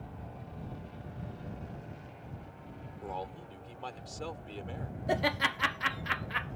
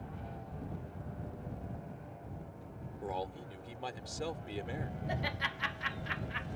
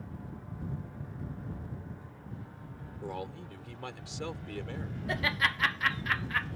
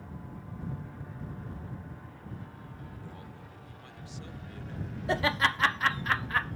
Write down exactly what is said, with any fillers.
For all he knew, he might himself be American.